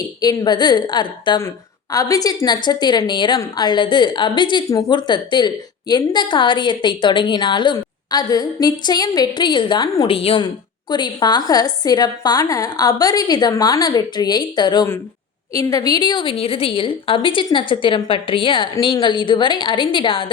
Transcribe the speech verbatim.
என்பது அர்த்தம். அபிஜித் நட்சத்திர நேரம் அல்லது அபிஜித் முகூர்த்தத்தில் எந்த காரியத்தை தொடங்கினாலும் அது நிச்சயம் வெற்றியில்தான் முடியும். குறிப்பாக சிறப்பான அபரிவிதமான வெற்றியை தரும். இந்த வீடியோவின் இறுதியில் அபிஜித் நட்சத்திரம் பற்றிய நீங்கள் இதுவரை அறிந்திடாத